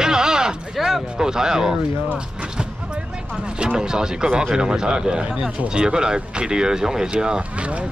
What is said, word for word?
嗰度睇下喎。電動沙士，佢講其實我睇下嘅，只係佢嚟揭你嘅小紅旗先啊。